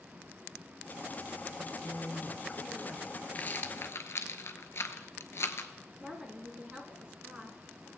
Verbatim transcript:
Well, then you can help with this car.